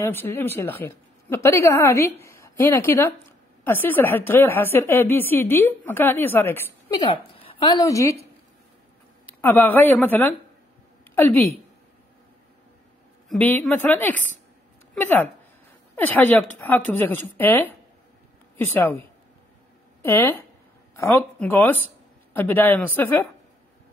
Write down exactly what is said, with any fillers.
امشي امشي للاخير. بالطريقه هذه هنا كده السلسله حتتغير، حتصير A B C D مكان E صار X. مثال انا لو جيت ابى اغير مثلا البي بمثلا X، مثال ايش حاجه اكتب؟ حاكتب زي كده، شوف A يساوي A، احط قوس البدايه من صفر